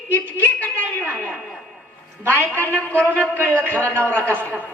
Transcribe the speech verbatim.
इतकी कटाळी व्हायला बायकांना कोरोनात कळलं खरा नवरा कसा.